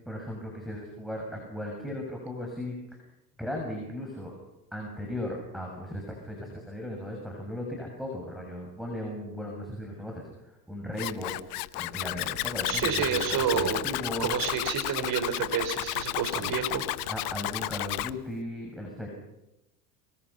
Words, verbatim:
por ejemplo, quisieses jugar a cualquier otro juego así grande, incluso anterior a pues estas fechas que salieron, entonces, por ejemplo, lo tira todo, rollo, ponle un, bueno, no sé si los conoces, un Rainbow. Sí, sí, eso, como si existen un millón de F P S, ese juego es tan viejo. Ah, algún Call of Duty, el C.